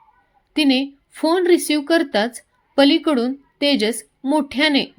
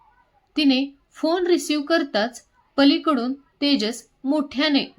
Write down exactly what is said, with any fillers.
तिने phone receive करताच पलीकडून तेजस मोठ्याने